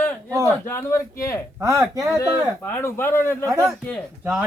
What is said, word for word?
એ તો જાનવર કે હા કે તો પાડું ભરો ને એટલે કે